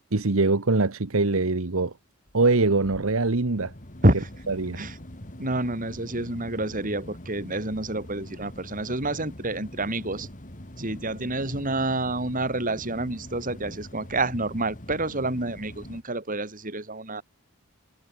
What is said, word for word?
Y si llego con la chica y le digo, oye, gonorrea linda, ¿qué pasaría? No, no, no, eso sí es una grosería porque eso no se lo puede decir a una persona. Eso es más entre, entre amigos. Si ya tienes una, una relación amistosa, ya sí es como que, ah, normal, pero solo de amigos. Nunca le podrías decir eso a una.